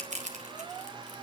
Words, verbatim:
(no speech)